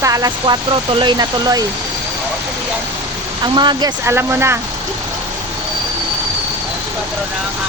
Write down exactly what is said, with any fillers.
Sa alas kwatro, tuloy na tuloy. Ang mga guests, alam mo na.